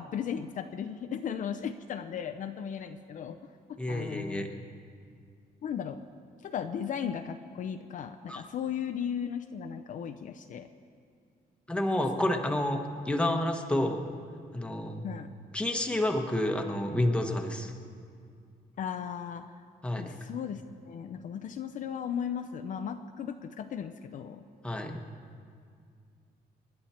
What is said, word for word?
アップル製品使ってる人なんで何とも言えないんですけど、いえいえいえ。なんだろう、ただデザインがかっこいいとか、なんかそういう理由の人がなんか多い気がして。あでも、これ、あの、余談を話すと、あの、うん、ピーシー は僕、あの、Windows 派です。ああ、はい。そうですね。なんか私もそれは思います。まあ、MacBook 使ってるんですけど、はい。